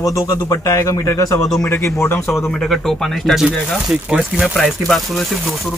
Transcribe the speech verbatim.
सवा दो का दुपट्टा आएगा मीटर का, सवा दो मीटर की बॉटम, सवा दो मीटर का टॉप आना स्टार्ट हो जाएगा। और इसकी मैं प्राइस की बात करूँ सिर्फ दो सौ